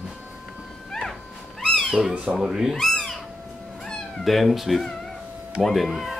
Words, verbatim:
So in summary, dams with more than